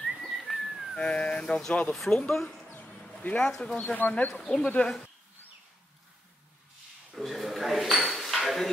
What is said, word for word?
En dan zal de vlonder, die laten we dan zeg maar net onder de...